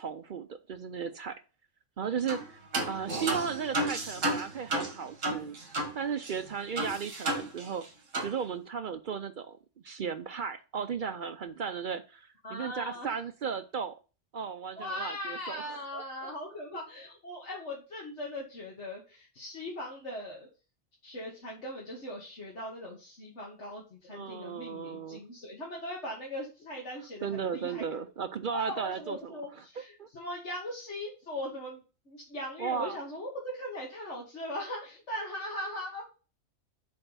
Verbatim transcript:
重复的，就是那些菜。然后就是呃西方的那个菜可能本来可以很好吃，但是学餐因为压力成了之后，比如说我们他们有做那种咸派，哦听起来很很赞的，对，里面加三色豆，哦完全没办法接受，好可怕！我哎、欸、我认真的觉得西方的学餐根本就是有学到那种西方高级餐厅的命名精髓，嗯、他们都会把那个菜单写得很厉害，真的真的啊，可不知道他到底在做什么，什么羊西佐什么洋芋，我想说，哦，这看起来太好吃了吧，但哈哈哈。